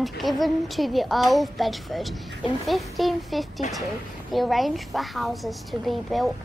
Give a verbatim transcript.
Given to the Earl of Bedford. In fifteen fifty-two, he arranged for houses to be built